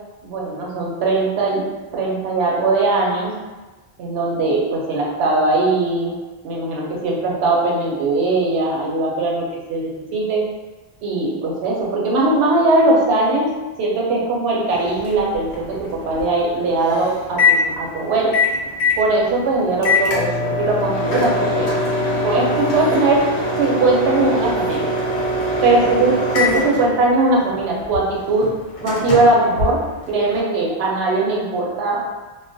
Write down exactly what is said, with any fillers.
bueno, no son treinta y, treinta y algo de años, en donde pues él ha estado ahí, me imagino que siempre ha estado pendiente de ella, ayudándola en lo que se necesite, y pues eso, porque más, más allá de los años, siento que es como el cariño y la atención que tu papá le ha, le ha dado a tu, a tu abuelo. Por eso pues ella lo que lo considera, porque puedes tener cincuenta años en una familia, pero si tienes cincuenta años en una familia, tu actitud no ha sido la mejor, créeme que a nadie le importa